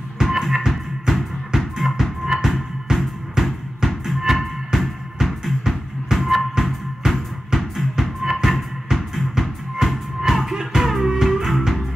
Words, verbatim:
(no speech)